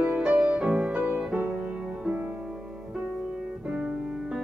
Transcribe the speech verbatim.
(no speech)